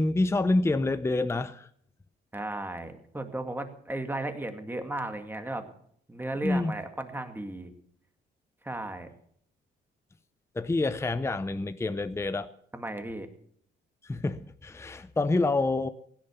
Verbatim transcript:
พี่ชอบเล่นเกม Red Dead นะใช่ส่วนตัวผมว่าไอ้รายละเอียดมันเยอะมากอะไรเงี้ยแล้วแบบเนื้อเรื่องมันอืมค่อนข้างดีใช่แต่พี่แค้นอย่างหนึ่งในเกม Red Dead อะ ทำไมอะพี่ ตอนที่เรา